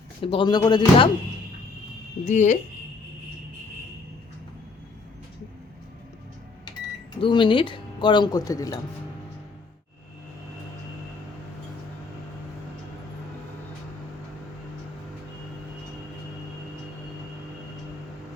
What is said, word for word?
বন্ধ করে দিলাম, দিয়ে দু মিনিট গরম করতে দিলাম।